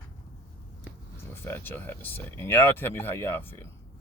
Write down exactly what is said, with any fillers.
what Fat Joe had to say. And y'all tell me how y'all feel.